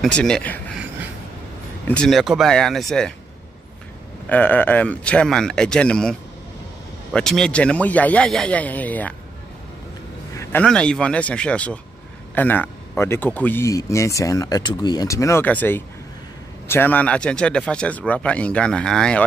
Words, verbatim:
Ntine ntine koba ya ne se um chairman ejenemu watumi ejenemu ya ya ya ya ya ya eno na Yvonne hwe so na ode kokoyi nyensen no etugu ntime no ka say chairman Achenche the fastest rapper in Ghana.